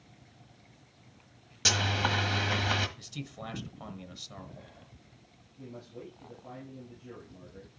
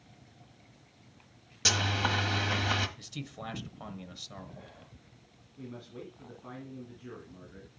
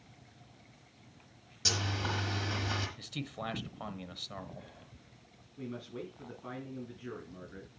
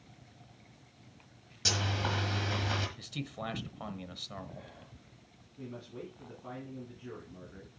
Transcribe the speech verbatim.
His teeth flashed upon me in a snarl. We must wait for the finding of the jury, Margaret.